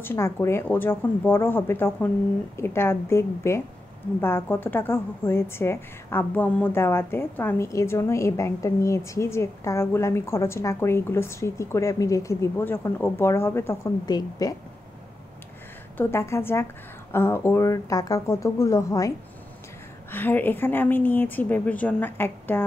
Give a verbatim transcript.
না করে ও যখন বড় হবে তখন এটা দেখবে বা কত টাকা হয়েছে আব্বু আম্মু দেওয়াতে। তো আমি এজন্য এই ব্যাংকটা নিয়েছি যে টাকাগুলো আমি খরচ না করে এইগুলো স্মৃতি করে আমি রেখে দিব, যখন ও বড় হবে তখন দেখবে। তো দেখা যাক ওর টাকা কতগুলো হয়। আর এখানে আমি নিয়েছি বেবির জন্য একটা